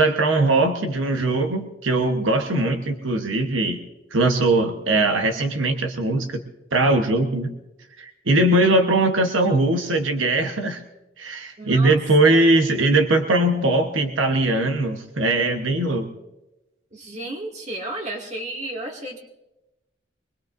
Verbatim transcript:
Vai para um rock de um jogo que eu gosto muito, inclusive, que lançou é, recentemente essa música para o jogo, né? E depois vai para uma canção russa de guerra. E Nossa, depois, e depois para um pop italiano. É bem louco. gente, olha, eu achei, eu achei